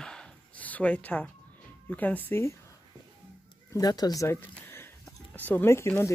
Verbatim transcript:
sweater. You can see that was like, so make you know the